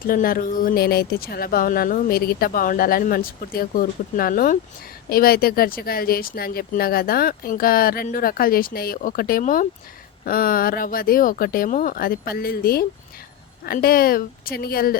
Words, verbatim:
ఎట్లున్నారు? నేనైతే చాలా బాగున్నాను. మీరు గిట్ట బాగుండాలని మనస్ఫూర్తిగా కోరుకుంటున్నాను. ఇవైతే గరిచకాయలు చేసిన అని చెప్పినా కదా, ఇంకా రెండు రకాలు చేసినాయి. ఒకటేమో రవ్వది, ఒకటేమో అది పల్లీలది. అంటే శనగలు